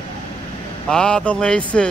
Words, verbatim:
Ah, the laces.